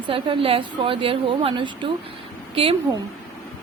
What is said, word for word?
circle left for their home, Anushtu came home.